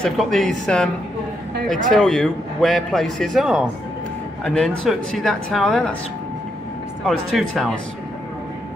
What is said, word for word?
They've got these, um, they tell you where places are. And then, so, see that tower there? That's, oh, it's two towers.